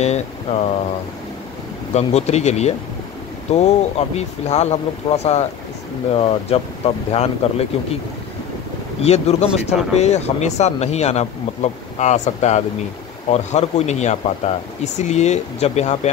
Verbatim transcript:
गंगोत्री के लिए। तो अभी फ़िलहाल हम लोग थोड़ा सा जब तब ध्यान कर ले, क्योंकि ये दुर्गम स्थल पे हमेशा नहीं आना, मतलब आ सकता है आदमी, और हर कोई नहीं आ पाता। इसलिए जब यहाँ पे